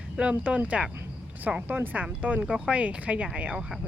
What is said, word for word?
เริ่มต้นจากสองต้นสามต้นก็ค่อยขยายเอาค่ะ